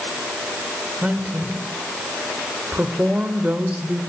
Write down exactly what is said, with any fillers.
twenty. Perform those